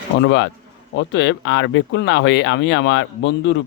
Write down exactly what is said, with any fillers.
অনুবাদ। অতএব আর ব্যাকুল না হয়ে আমি আমার বন্ধুরূপে